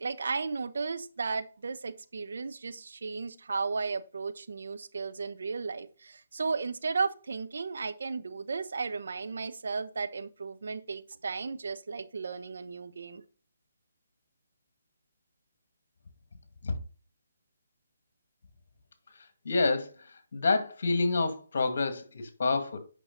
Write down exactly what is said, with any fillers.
Like, I noticed that this experience just changed how I approach new skills in real life. So instead of thinking I can do this, I remind myself that improvement takes time, just like learning a new game. Yes, that feeling of progress is powerful.